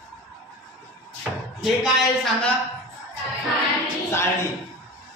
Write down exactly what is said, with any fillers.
हे काय आहे सांगा? चाळणी.